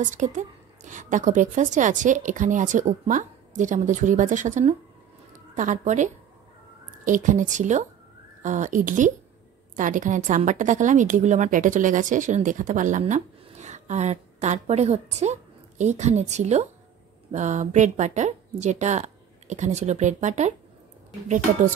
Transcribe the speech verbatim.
Breakfast খেতে। দেখো ব্রেকফাস্টে আছে, এখানে আছে উপমা যেটার মধ্যে ঝুরি ভাজা সাজানো, তারপরে এখানে ছিল ইডলি, তার এখানে সাম্বারটা দেখালাম, ইডলিগুলো আমার প্লেটে চলে গেছে সেরকম দেখাতে পারলাম না। আর তারপরে হচ্ছে এইখানে ছিল ব্রেড বাটার, যেটা এখানে ছিল ব্রেড বাটার, ব্রেডটা টোস্ট